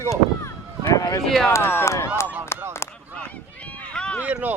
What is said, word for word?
Nema veze, bravo, bravo, bravo. Mirno.